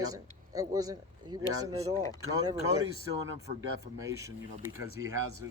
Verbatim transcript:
wasn't, yep. It wasn't. He wasn't yeah, at all. Co- Cody's suing him for defamation, you know, because he has